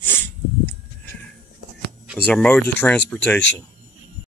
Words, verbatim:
was our mode of transportation.